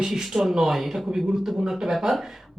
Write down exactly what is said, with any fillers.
বিশিষ্ট নয়। এটা খুবই গুরুত্বপূর্ণ একটা ব্যাপার।